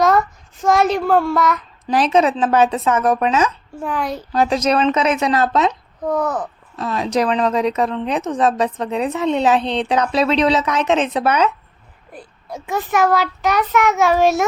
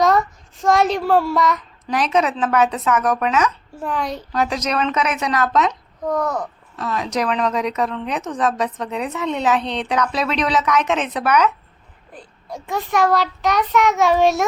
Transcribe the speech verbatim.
Sorry mamma. नाही करत ना बाळ तसं आगाऊपणा? नाही. आता जेवण करायचं ना आपण? हो. जेवण वगैरे करून घे, तुझा अभ्यास वगैरे झालेला आहे. तर आपल्या व्हिडिओला काय करायचं बाळ? कसं वाटतं सांगा वेलू.